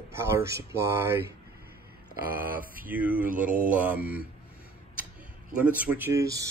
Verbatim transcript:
power supply, a uh, few little um, limit switches.